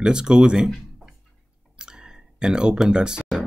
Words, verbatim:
let's go within and open that step.